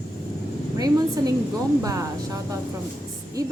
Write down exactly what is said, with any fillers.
Raymond Saninggomba, shout out from Iba.